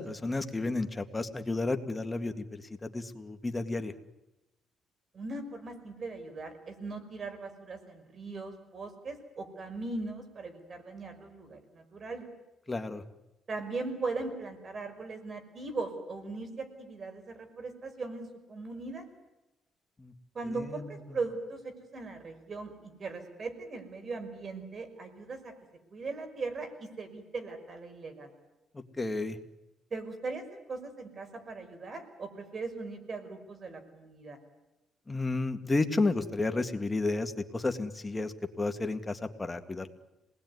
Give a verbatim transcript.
Personas que viven en Chiapas ayudar a cuidar la biodiversidad de su vida diaria? Una forma simple de ayudar es no tirar basuras en ríos, bosques o caminos para evitar dañar los lugares naturales. Claro. También pueden plantar árboles nativos o unirse a actividades de reforestación en su comunidad. Cuando compres Entiendo. productos hechos en la región y que respeten el medio ambiente, ayudas a que se cuide la tierra y se evite la tala ilegal. Okey. ¿Te gustaría hacer cosas en casa para ayudar o prefieres unirte a grupos de la comunidad? Mm, de hecho, me gustaría recibir ideas de cosas sencillas que puedo hacer en casa para cuidarlo.